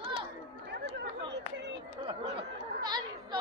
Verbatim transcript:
That is so